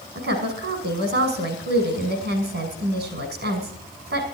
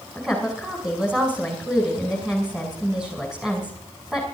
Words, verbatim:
A cup of coffee was also included in the ten cents initial expense, but